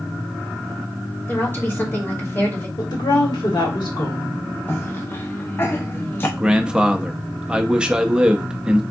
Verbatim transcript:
There ought to be something like a fair division. But the ground for that was gone. Grandfather, I wish I lived in